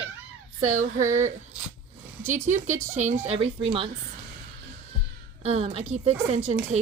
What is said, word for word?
So her G-tube gets changed every three months. Um, I keep the extension tape